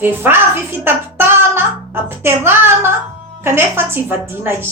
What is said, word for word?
Vehivavy fitapitana, apiterana, kanefa tsy vadina izy.